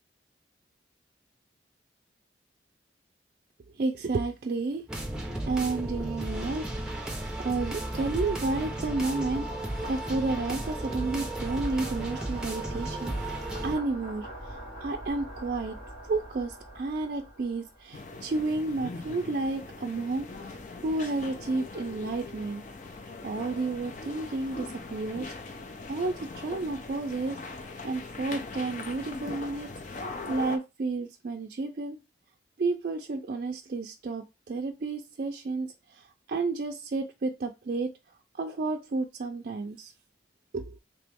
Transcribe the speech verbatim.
Exactly. And you know what? Uh, can you why it's a moment that for a while I suddenly don't need emotional validation anymore? I am quiet, focused, and at peace, chewing my food like a monk who has achieved enlightenment. All the overthinking disappears, all the drama pauses, and for ten beautiful minutes, life feels manageable. People should honestly stop therapy sessions and just sit with a plate of hot food sometimes.